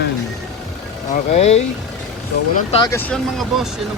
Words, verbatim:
Okay. So walang tagas yan mga boss. Yan